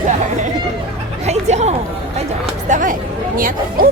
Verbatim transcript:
Пойдем, пойдем, вставай. Нет.